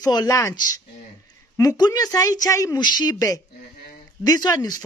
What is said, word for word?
for lunch. Mm. Mukunywe sai chai mushibe. Mm-hmm. This one is for